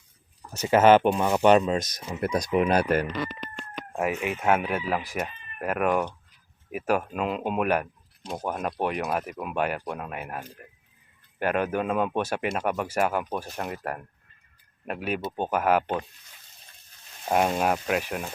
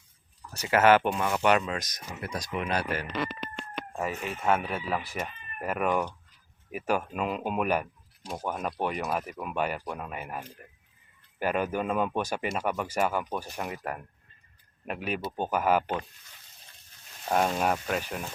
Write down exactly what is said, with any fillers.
Kasi kahapon mga ka-farmers, ang pitas po natin ay eight hundred lang siya. Pero ito, nung umulan, kumukuha na po yung ating pong buyer po ng nine hundred. Pero doon naman po sa pinakabagsakan po sa sangitan, naglibo po kahapon ang uh, presyo ng